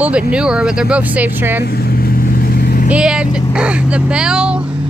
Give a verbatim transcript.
A little bit newer, but they're both Safetran. And the bell